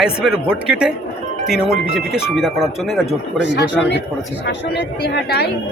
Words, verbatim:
আইএসএফের ভোট কেটে তৃণমূল বিজেপিকে সুবিধা করার জন্য এরা জোট করে বিজেপি জোট করেছে। আসলে তেহাটাই